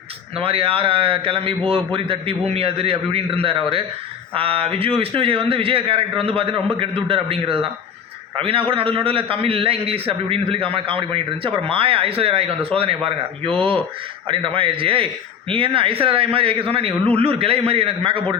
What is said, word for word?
இந்த மாதிரி யார் கிளம்பி பூ பொறி தட்டி பூமி அதிரி அப்படி இப்படின்னு இருந்தார் அவர். விஜய் விஷ்ணு விஜய் வந்து விஜய் கேரக்டர் வந்து பார்த்தீங்கன்னா ரொம்ப கெடுத்து விட்டார் அப்படிங்கிறது தான். ரவீனா கூட நடுவில் நடுவில் தமிழ் இல்லை இங்கிலீஷ் அப்படி இப்படின்னு சொல்லி காமெடி காமெடி பண்ணிட்டு இருந்துச்சு. அப்புறம் மாயா ஐஸ்வர்யா ராய்க்கு அந்த சோதனையை பாருங்கள், ஐயோ அப்படின்ற மாதிரி ஆயிடுச்சு. ஏய் நீ என்ன ஐஸ்வர்யா ராய் மாதிரி வைக்க சொன்னால் நீ உள்ளூர் உள்ளூர் கிளை மாதிரி எனக்கு மேக்கப் போட்டு